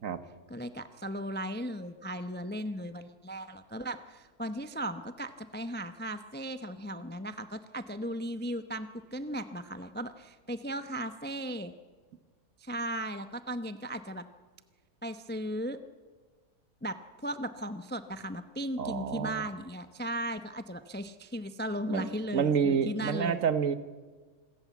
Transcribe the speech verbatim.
ครับก็เลยกะสโลไลท์เลยพายเรือเล่นเลยวันแรกแล้วก็แบบวันที่สองก็กะจะไปหาคาเฟ่แถวๆนั้นนะคะก็อาจจะดูรีวิวตาม กูเกิล แมป อะค่ะแล้วก็แบบไปเที่ยวคาเฟ่ใช่แล้วก็ตอนเย็นก็อาจจะแบบไปซื้อแบบพวกแบบของสดนะคะมาปิ้งอ๋อกินที่บ้านอย่างเงี้ยใช่ก็อาจจะแบบใช้ชีวิตสโลมันไลท์เลยมันมีอยู่ที่นั่มันนเลยน่าจะมี